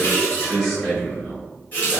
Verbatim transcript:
this I do know.